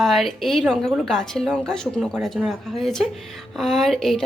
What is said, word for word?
আর এই লঙ্কাগুলো গাছের লঙ্কা, শুকনো করার জন্য রাখা হয়েছে। আর এইটা